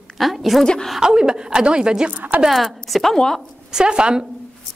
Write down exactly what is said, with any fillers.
Hein? Ils vont dire, ah oui, ben, Adam, il va dire, ah ben, c'est pas moi, c'est la femme.